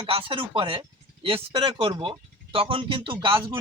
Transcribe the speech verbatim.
গাছের উপরে স্প্রে করব তখন কিন্তু গাছগুলো